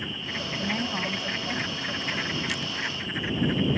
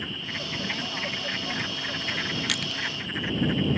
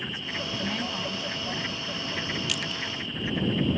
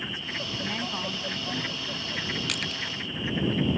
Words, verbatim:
Command volume key activated.